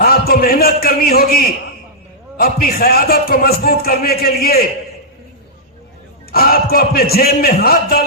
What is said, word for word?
आपको मेहनत करनी होगी अपनी क़यादत को मजबूत करने के लिए। आपको अपने जेब में हाथ डाल